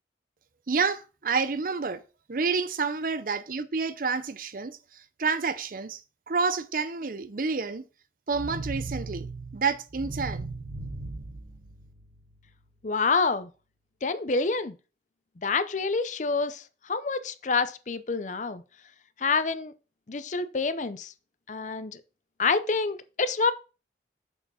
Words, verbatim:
Yeah, I remember reading somewhere that U P I transactions transactions crossed ten million billion per month recently. That's insane. Wow, ten billion. That really shows how much trust people now have in digital payments. And I think it's not